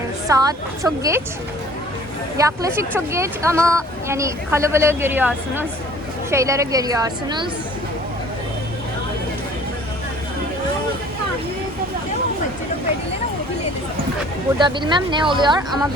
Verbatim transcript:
Saat çok geç. Yaklaşık çok geç ama yani kalabalığı görüyorsunuz. Şeyleri görüyorsunuz. Burada bilmem ne oluyor ama